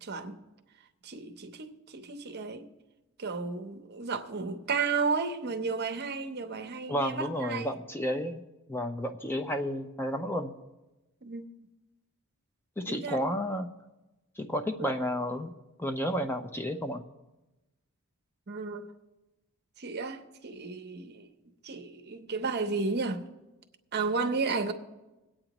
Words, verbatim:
Chuẩn. Chị chị thích chị thích chị ấy. Kiểu giọng cao ấy mà nhiều bài hay, nhiều bài hay nghe Vâng bắt đúng rồi, giọng tai. chị ấy, vâng giọng chị ấy hay hay lắm luôn. Ừ. Thế Tính chị ra có chị có thích bài nào, còn nhớ bài nào của chị ấy không ạ? ừ, chị á, chị chị cái bài gì nhỉ? À One Minute I Go.